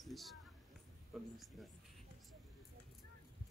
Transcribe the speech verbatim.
Отлично. Под